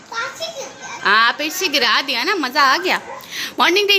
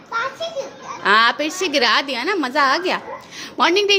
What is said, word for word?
हाँ फिर शीघ्र आ दिया ना, मज़ा आ गया। मॉर्निंग